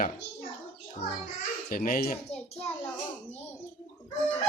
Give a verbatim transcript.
เสร็จไหม